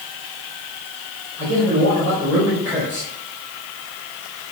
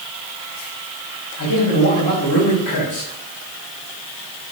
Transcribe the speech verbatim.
Again, we want about the Reuben curse.